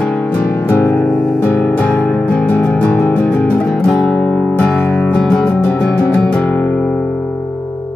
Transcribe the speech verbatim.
(no speech)